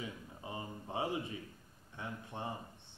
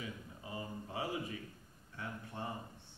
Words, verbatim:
on biology and plants.